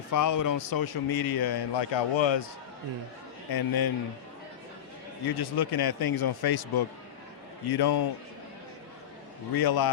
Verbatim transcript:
Follow it on social media and like I was, mm. and then you're just looking at things on Facebook. You don't realize